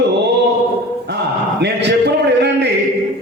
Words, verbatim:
నేను చెప్పినప్పుడు వినండి.